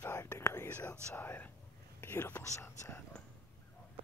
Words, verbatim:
Five degrees outside. Beautiful sunset.